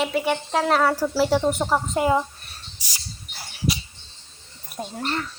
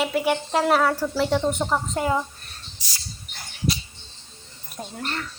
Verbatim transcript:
Pikat ka na, may tutusok ako sa'yo. Tayo na.